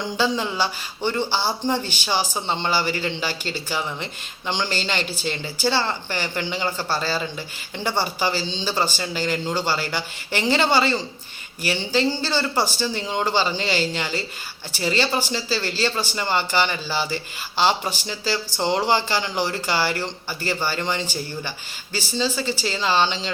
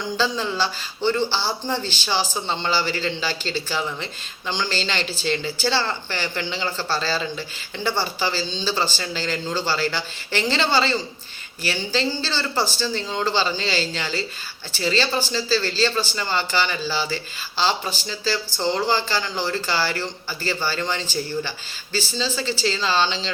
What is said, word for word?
ഉണ്ടെന്നുള്ള ഒരു ആത്മവിശ്വാസം നമ്മൾ അവരിൽ ഉണ്ടാക്കിയെടുക്കുക എന്നാണ് നമ്മൾ മെയിനായിട്ട് ചെയ്യേണ്ടത്. ചില പെണ്ണുങ്ങളൊക്കെ പറയാറുണ്ട്, എൻ്റെ ഭർത്താവ് എന്ത് പ്രശ്നം ഉണ്ടെങ്കിലും എന്നോട് പറയില്ല. എങ്ങനെ പറയും? എന്തെങ്കിലും ഒരു പ്രശ്നം നിങ്ങളോട് പറഞ്ഞു കഴിഞ്ഞാൽ ചെറിയ പ്രശ്നത്തെ വലിയ പ്രശ്നമാക്കാനല്ലാതെ ആ പ്രശ്നത്തെ സോൾവ് ആക്കാനുള്ള ഒരു കാര്യവും അധികം ഭാര്യമാരും ചെയ്യൂല. ബിസിനസ്സൊക്കെ ചെയ്യുന്ന ആണുങ്ങൾ